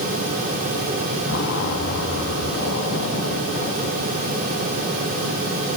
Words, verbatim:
(no speech)